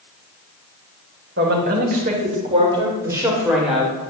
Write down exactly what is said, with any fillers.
From an unexpected quarter, the shop rang out.